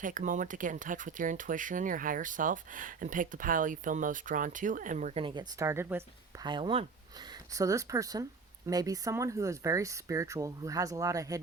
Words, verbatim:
take a moment to get in touch with your intuition and your higher self and pick the pile you feel most drawn to. And we're going to get started with pile one. So this person may be someone who is very spiritual, who has a lot of hidden